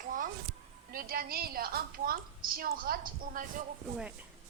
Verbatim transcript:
points. Le dernier, il a un point. Si on rate, on a zéro point. Ouais.